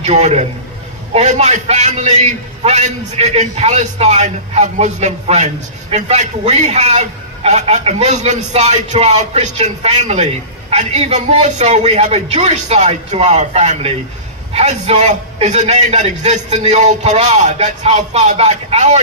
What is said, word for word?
Jordan. All my family, friends in Palestine have Muslim friends. In fact, we have a, a Muslim side to our Christian family. And even more so, we have a Jewish side to our family. Hazor is a name that exists in the old Torah. That's how far back our